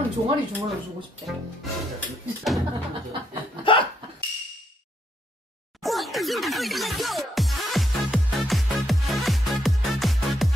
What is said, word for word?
종아리 주물러 주고 싶대.